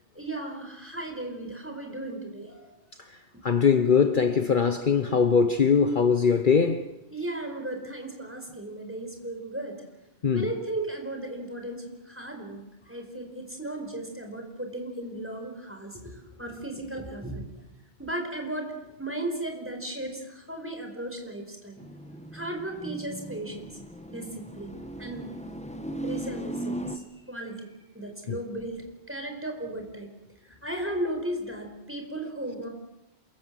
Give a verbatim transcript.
Yeah, hi David, how are you doing today? I'm doing good. Thank you for asking. How about you? How was your day? Yeah, I'm good. Thanks for asking. My day is going good. When I Hmm. think about the importance of hard work, I feel it's not just about putting in long hours or physical effort, but about mindset that shapes how we approach lifestyle. Hard work teaches patience, discipline, and resilience quality that slow build character over time. I have noticed that people who work